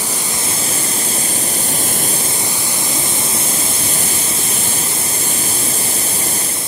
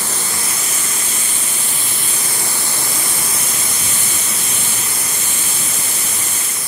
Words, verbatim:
(no speech)